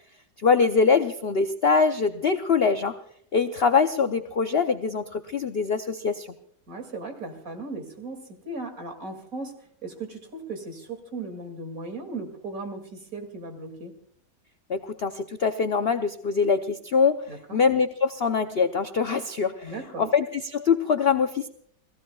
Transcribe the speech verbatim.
Tu vois, les élèves, ils font des stages dès le collège, hein, et ils travaillent sur des projets avec des entreprises ou des associations. Ouais, c'est vrai que la Finlande est souvent citée, hein. Alors en France, est-ce que tu trouves que c'est surtout le manque de moyens ou le programme officiel qui va bloquer? Bah, écoute, hein, c'est tout à fait normal de se poser la question. D'accord? Même les profs s'en inquiètent, hein, je te rassure. En D'accord. fait, c'est surtout le programme officiel